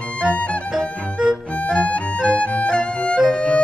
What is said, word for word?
(no speech)